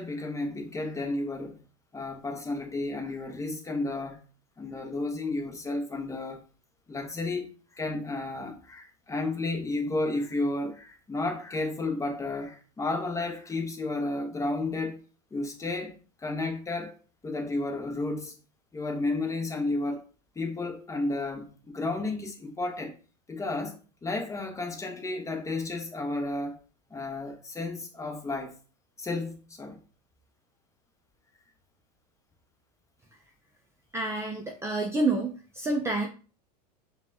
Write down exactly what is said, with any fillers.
become a bigger than your uh, personality and your risk and uh, and uh, losing yourself and uh, luxury can uh, amply ego if you are not careful but uh, normal life keeps you uh, grounded. You stay connected to that your roots, your memories and your people and uh, grounding is important because life uh, constantly that tests our uh, uh, sense of life self sorry. And uh, you know sometimes